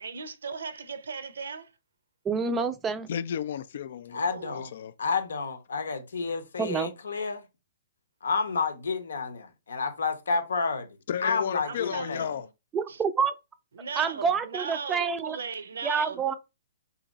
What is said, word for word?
And you still have to get patted down? Mm, most times. They just want to feel on you. I don't. That's all. I don't. I got T S A and clear. I'm not getting down there. And I fly Sky Priority. So they want to feel on y'all. No, I'm going no, through the same. No, y'all going.